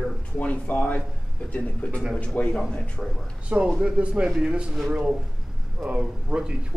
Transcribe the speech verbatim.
twenty-five, but then they put too much weight on that trailer. So th this may be, this is a real uh, rookie